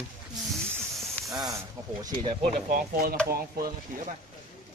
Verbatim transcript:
อ่าโอ้โหฉีดแต่พ่นแต่ฟองโฟนกับฟองเฟิร์นฉีดเข้าไป